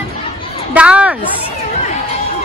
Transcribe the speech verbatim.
Dance.